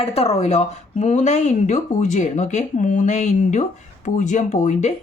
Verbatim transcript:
അടുത്ത റോയിലോ മൂന്ന് ഇൻറ്റു പൂജ്യം നോക്കിയേ മൂന്ന് ഇൻറ്റു പൂജ്യം പോയിൻറ്റ്